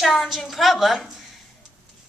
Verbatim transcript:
challenging problem,